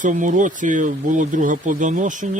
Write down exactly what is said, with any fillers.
В цьому році було друге плодоношення.